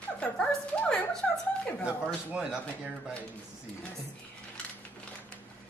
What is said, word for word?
Not the first one. What y'all talking about? The first one. I think everybody needs to see it. Let's see.